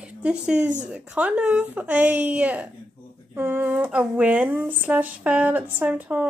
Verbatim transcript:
this is kind of a, um, a win slash fail at the same time.